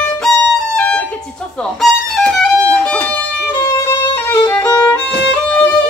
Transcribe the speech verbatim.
왜 이렇게 지쳤어?